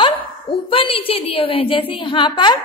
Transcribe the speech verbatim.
और ऊपर नीचे दिए हुए हैं। जैसे यहाँ पर